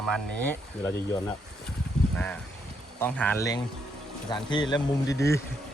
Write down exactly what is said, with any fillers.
ประมาณนี้คือเราจะโยนแล้วนะต้องหาเล็งสถานที่และมุมดี